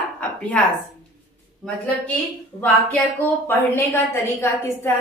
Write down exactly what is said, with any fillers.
अभ्यास मतलब कि वाक्य को पढ़ने का तरीका किस तरह